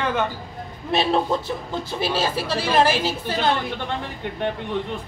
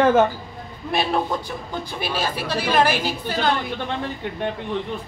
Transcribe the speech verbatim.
ਮੈਨੂੰ ਕੁਝ ਕੁਝ ਵੀ ਨਹੀਂ, ਅਸੀਂ ਕਦੀ ਲੜੇ ਨਹੀਂ ਕਿਸੇ ਨਾਲ। ਜਦੋਂ ਮੈਂ ਮੇਰੀ ਕਿਡਨੈਪਿੰਗ ਹੋਈ ਸੀ